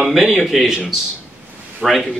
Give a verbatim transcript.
On many occasions, Frank